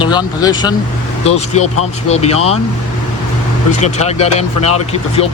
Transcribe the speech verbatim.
The run position, those fuel pumps will be on. We're just going to tag that in for now to keep the fuel